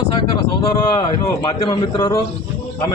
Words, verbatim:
ಸಹಕಾರ ಸಹೋದರ ಏನು ಮಾಧ್ಯಮ ಮಿತ್ರರು